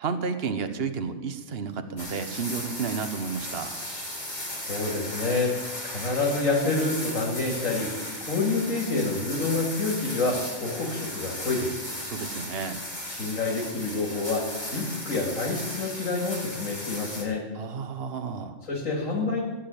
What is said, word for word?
反対意見や注意点も一切なかったので信用できないなと思いました。そうですね、必ず痩せると断言したり、購入停止への誘導が強い記事は広告色が濃いです。そうですよね。信頼できる情報はリスクや体質の違いも説明していますね。ああ。そして販売